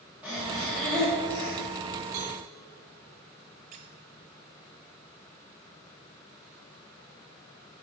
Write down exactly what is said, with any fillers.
(no speech)